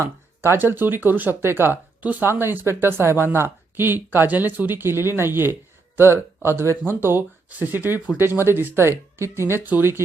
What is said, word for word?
काजल चोरी करू शकते का? तू सांग ना इन्स्पेक्टर साहेबांना की काजलने चोरी केलेली नाहीये. तर अद्वैत म्हणतो सीसीटीव्ही फुटेजमध्ये दिसतंय की तिने चोरी केली.